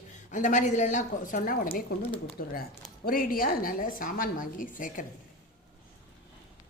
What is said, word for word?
அந்த மாதிரி இதிலெல்லாம் சொன்னால் உடனே கொண்டு வந்து கொடுத்துட்றா ஒரேடியாக. அதனால் சாமான் வாங்கி சேர்க்கறது.